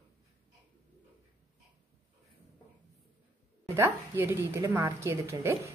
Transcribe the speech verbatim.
ഇതാ ഈ ഒരു രീതിയിൽ മാർക്ക് ചെയ്തിട്ടുണ്ട്.